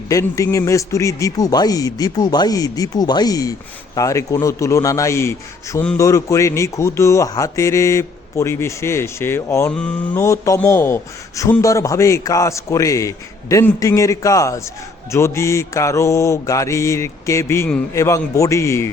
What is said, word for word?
Denting মেস্তুরি Dipu ভাই দীপু ভাই দীপু ভাই তার কোনো তুলনা নাই। সুন্দর করে নিখুঁত হাতের পরিবেশে সে অন্যতম সুন্দরভাবে কাজ করে ডেন্টিংয়ের কাজ। যদি কারো গাড়ির কেবিং এবং বডি